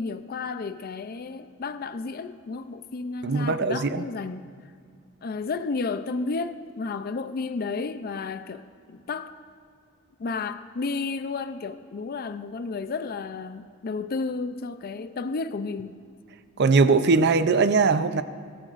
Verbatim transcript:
hiểu qua về cái bác đạo diễn đúng không? Bộ phim Nha Đúng rồi, Trang bác thì đạo bác diễn. cũng dành ờ, rất nhiều tâm huyết vào cái bộ phim đấy, và kiểu tóc bạc đi luôn, kiểu đúng là một con người rất là đầu tư cho cái tâm huyết của mình. Còn nhiều bộ phim hay nữa nhá, hôm